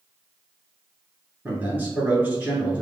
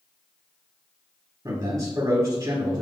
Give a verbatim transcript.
From thence arose general